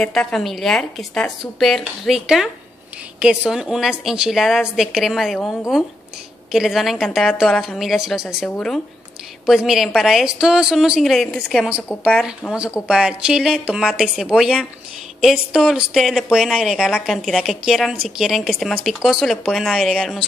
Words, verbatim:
receta familiar que está súper rica, que son unas enchiladas de crema de hongo que les van a encantar a toda la familia, se los aseguro. Pues miren, para esto son los ingredientes que vamos a ocupar. Vamos a ocupar chile, tomate y cebolla. Esto ustedes le pueden agregar la cantidad que quieran. Si quieren que esté más picoso, le pueden agregar unos